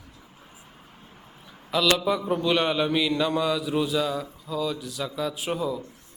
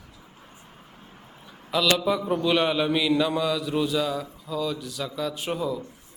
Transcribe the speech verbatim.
আল্লাহ পাক রব্বুল আলামিন নামাজ, রোজা, হজ, যাকাত সহ